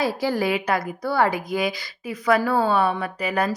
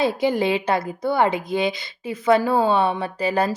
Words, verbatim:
ಯಾಕೆ ಲೇಟ್ ಆಗಿತ್ತು ಅಡುಗೆ ಟಿಫನ್ನು ಮತ್ತು ಲಂಚ್